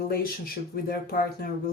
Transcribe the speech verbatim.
relationship with their partner will